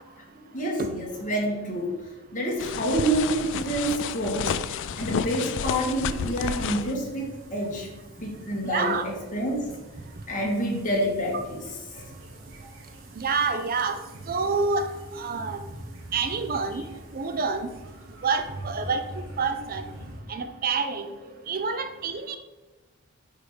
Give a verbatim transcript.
Yes, yes, very true. That is how unique it is goes. And the best part is we are impressed with edge, with life experience, and with daily practice. Yeah, yeah. So, uh, anyone, students, work, working person, and a parent, even a teenager